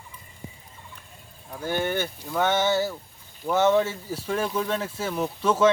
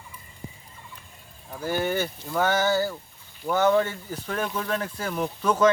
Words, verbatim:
আরে এমা ও আবার স্প্রে করবে নাকি মুখ তো